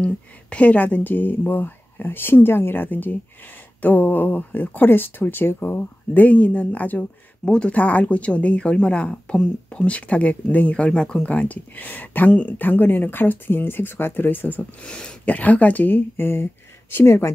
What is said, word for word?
폐라든지 뭐 신장이라든지 또 콜레스테롤 제거, 냉이는 아주 모두 다 알고 있죠. 냉이가 얼마나 범, 범식탁에 냉이가 얼마나 건강한지. 당, 당근에는 카로틴 색소가 들어있어서 여러 가지 예, 심혈관